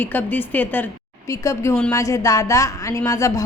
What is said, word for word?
pickup दिसते तर pickup घेऊन माझे दादा आणि माझा भाऊ